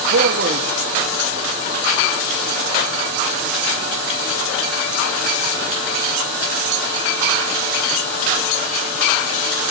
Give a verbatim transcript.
Forward.